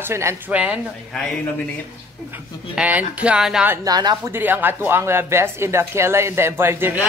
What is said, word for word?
and trend. I highly nominate. And kana na na po diri ang ato ang best in the Kela in the embroidery.